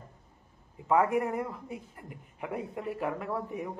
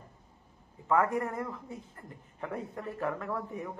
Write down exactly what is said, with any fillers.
එපා කියන එක නෙමෙයි මම කියන්නේ. හැබැයි ඉස්සෙල්ලා කරන ගමන් තේරුම්